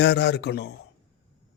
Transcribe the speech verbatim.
தயாராக இருக்கணும்.